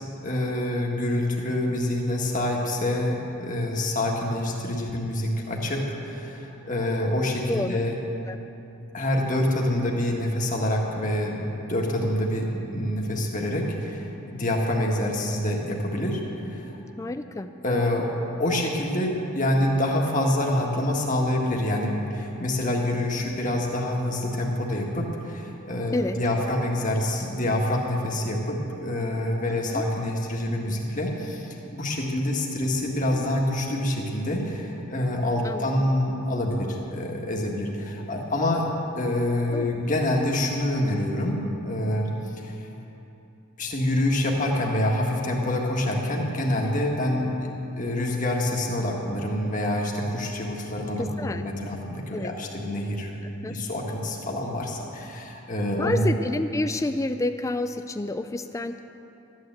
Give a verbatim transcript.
eee, gürültülü bir zihne sahipse, eee, sakinleştirici bir müzik açıp, eee, o Doğru. şekilde her dört adımda bir nefes alarak ve dört adımda bir nefes vererek diyafram egzersizi de yapabilir. Harika. Eee, o şekilde, yani, daha fazla rahatlama sağlayabilir. Yani, mesela yürüyüşü biraz daha hızlı tempoda yapıp, eee, Evet. diyafram egzersizi diyafram nefesi yapıp, eee, ve sakinleştirici bir müzikle bu şekilde stresi biraz daha güçlü bir şekilde, eee, alttan Anladım. alabilir, eee, ezebilir. A ama, eee, genelde şunu öneriyorum. Eee işte, yürüyüş yaparken veya hafif tempoda koşarken genelde ben, eee, rüzgâr sesine odaklanırım veya, işte, kuş cıvıltılarına odaklanırım Güzel. etrafımdaki veya, Evet. işte, bir nehir, Hı bir hı. su akıntısı falan varsa. Eee Farz edelim bir şehirde kaos içinde ofisten